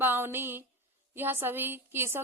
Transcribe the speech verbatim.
पावनी, यह सभी केशव